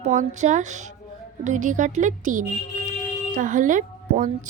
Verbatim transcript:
পঞ্চাশ দুই দিয়ে কাটলে তিন, তাহলে পঞ্চাশ